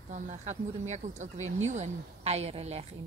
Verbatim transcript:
Dan uh, gaat moeder Meerkoet ook weer nieuwe eieren leggen in